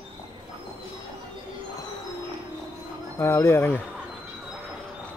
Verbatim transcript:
அப்படியே இறங்கு.